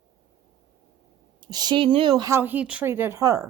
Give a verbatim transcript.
She knew how he treated her.